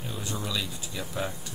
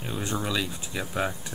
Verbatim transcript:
it was a relief to get back to